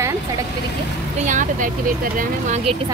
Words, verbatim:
सड़क पे देखिए, तो यहाँ पे बैठ के वेट कर रहे हैं, वहाँ गेट के